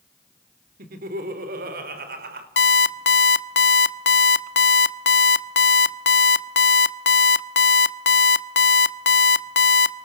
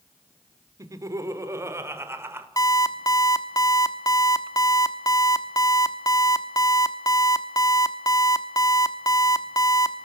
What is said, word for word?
(no speech)